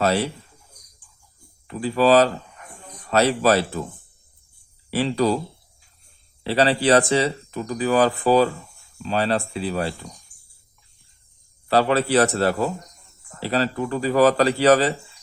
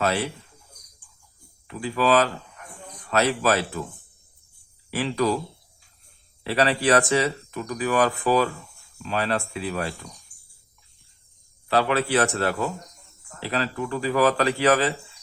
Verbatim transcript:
Five to the power five by two into এখানে কি আছে two to the power four minus three by two. তারপরে কি আছে দেখো এখানে টু টু দি পাওয়ার তাহলে কি হবে